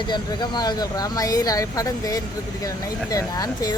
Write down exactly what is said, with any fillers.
சொன்னிருக்க மகள் சொல்கிறேன் அம்மா ஏழு படம் என்று குடிக்கிறேன் இல்லை நான் செய்து